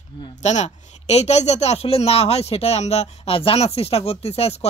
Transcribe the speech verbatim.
তাই না? এইটাই যাতে আসলে না হয় সেটাই আমরা জানার চেষ্টা করতে চাই।